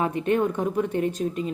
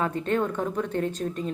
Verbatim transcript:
மாற்றிட்டு ஒரு கருப்பொரு தெரிச்சு விட்டிங்கன்னா